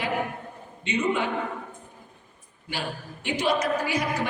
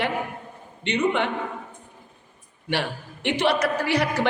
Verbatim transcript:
Kan? Di rumah. Nah, itu akan terlihat kembali